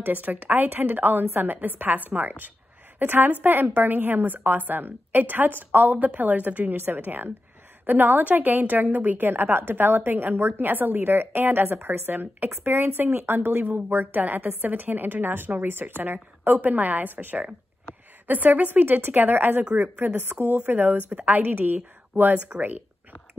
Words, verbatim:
district I attended All in Summit this past March. The time spent in Birmingham was awesome. It touched all of the pillars of Junior Civitan. The knowledge I gained during the weekend about developing and working as a leader and as a person, experiencing the unbelievable work done at the Civitan International Research Center, opened my eyes for sure. The service we did together as a group for the School for Those with I D D was great.